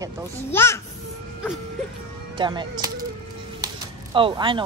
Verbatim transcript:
Hit those. Yes! Damn it. Oh, I know.